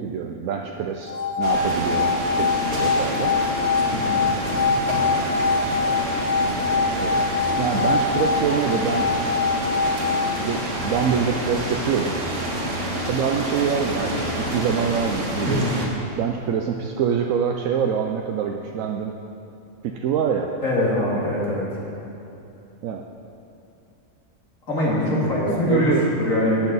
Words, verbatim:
Biliyorum. Bench press ne yapabiliyorum? Yani bench press yerine de ben dumbbell'da press yapıyorum. Tabii bir şey var mı? Hiçbir zaman var mı? Bench press'in psikolojik olarak şey var ya, ne kadar güçlendim fikri var ya. Evet, evet. Yani. Ama yine çok faydasını görüyorsunuz yani.